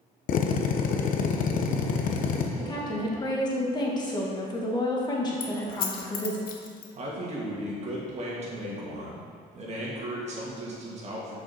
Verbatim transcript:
The captain had praised and thanked Sylvia for the loyal friendship that had prompted her visit. I think it would be a good plan to make on, an anchor at some distance out from